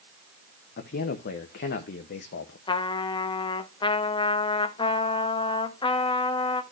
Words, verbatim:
A piano player cannot be a baseball player.